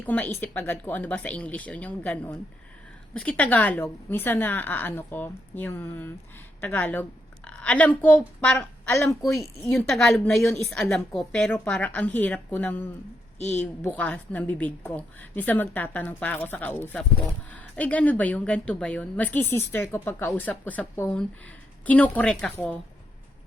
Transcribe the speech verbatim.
ko maisip agad ko ano ba sa English yun, yung ganun. Maski Tagalog, minsan na uh, ano ko, yung Tagalog, alam ko, parang, alam ko yung Tagalog na yun is alam ko, pero parang ang hirap ko ng ibukas ng bibig ko. Minsan magtatanong pa ako sa kausap ko, ay gano ba yun, ganito ba yun? Maski sister ko pagkausap ko sa phone, kinokorek ako.